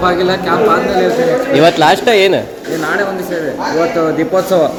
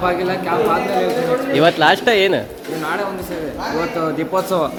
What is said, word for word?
ಆಗಿಲ್ಲ ಕ್ಯಾಂಪ್ ಆದ್ಮೇಲೆ ಹೇಳ್ತೀನಿ. ಇವತ್ತು ಲಾಸ್ಟ್ ಏನು? ನಾಳೆ ಒಂದು ಸೇವೆ, ಇವತ್ತು ದೀಪೋತ್ಸವ.